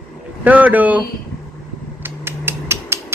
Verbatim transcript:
Dodo.